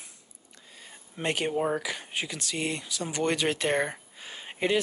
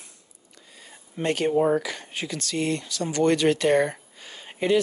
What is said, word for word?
make it work. As you can see, some voids right there. It is